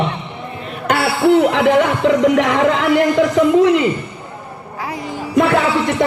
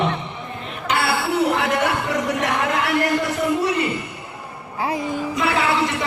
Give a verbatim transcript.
Aku adalah perbendaharaan yang tersembunyi. Maka aku cipta